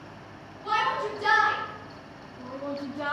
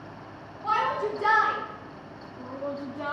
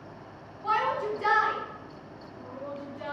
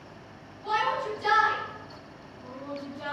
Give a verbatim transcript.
Why won't you die? Why won't you die?